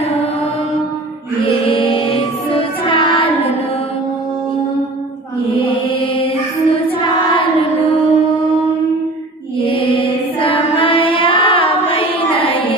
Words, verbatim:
యేసు చాలును, యేసు చాలును, ఏ సమయమైనా